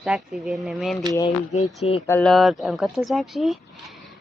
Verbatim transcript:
સાક્ષી બેન ને મહેંદી આવી ગઈ છે. કલર એમ કથો સાક્ષી